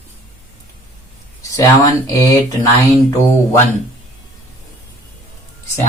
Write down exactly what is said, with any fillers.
seven eight nine two one.